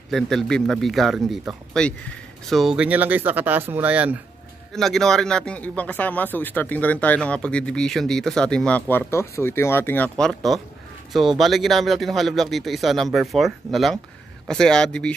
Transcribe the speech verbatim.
lintel beam na bigarin dito. Okay, so ganyan lang guys, nakataas muna yan. Na ginawa rin natin ibang kasama, so starting na rin tayo ng pagdidivision dito sa ating mga kwarto. So ito yung ating uh, kwarto. So bali ginamit natin ng hollow block dito isa number four na lang kasi uh, division